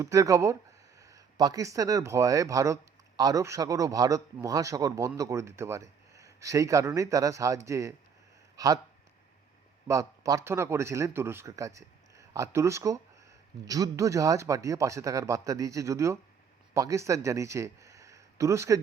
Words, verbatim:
সূত্রের খবর, পাকিস্তানের ভয়ে ভারত আরব সাগর ও ভারত মহাসাগর বন্ধ করে দিতে পারে, সেই কারণেই তারা সাহায্যে হাত বা প্রার্থনা করেছিলেন তুরস্কের কাছে। আর তুরস্ক যুদ্ধ জাহাজ পাঠিয়ে পাশে থাকার বার্তা দিয়েছে, যদিও পাকিস্তান জানিয়েছে তুরস্কের